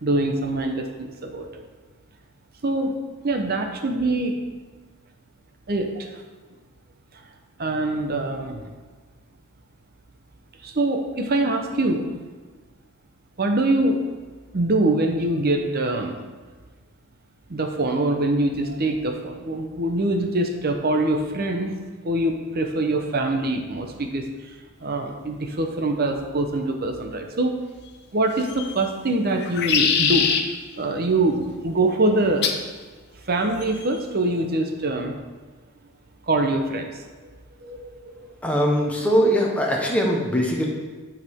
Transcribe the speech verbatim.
doing some mindless things about it. So yeah, that should be it. And um, so, if I ask you, what do you do when you get um the phone, or when you just take the phone? Would you just uh, call your friends, or you prefer your family most? Because uh, it differs from pers- person to person, right? So, what is the first thing that you will do? Uh, you go for the family first, or you just um, call your friends? Um, so yeah, actually, I'm basically